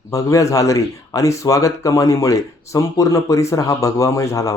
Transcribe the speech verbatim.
भगव्या झालरी आणि स्वागत कमानीमुळे संपूर्ण परिसर हा भगवामय झाला.